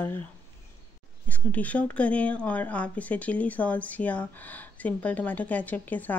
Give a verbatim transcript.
इसको dish out करें और आप इसे चिली सॉस या सिंपल टमाटो केचप के साथ